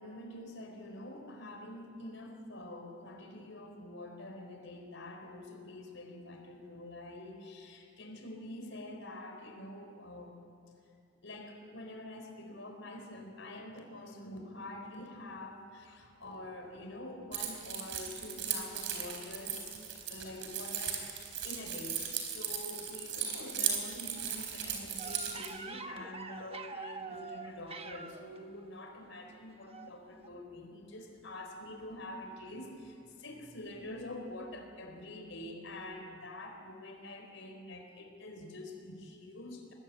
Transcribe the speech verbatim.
But you said, you know, having enough uh, quantity of water in a day, that also plays very vital role. I can truly say that, you know, uh, like whenever I speak about myself, I am the person who hardly have or you know one or two glass of water, uh, like water in a day. So you know there was an incident in between, and uh, I visited a doctor. So you would not imagine what the doctor told me. He just asked me to have at least six liters of water every day, and that moment I felt like it is just huge